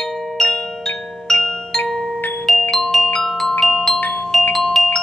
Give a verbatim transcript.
(no speech)